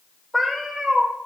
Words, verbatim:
(no speech)